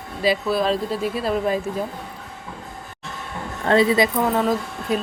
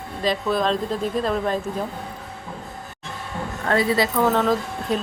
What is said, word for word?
দেখো আরতিটা দেখে তারপরে বাড়িতে যাও। আর এই যে দেখো আমার ননদ খেলো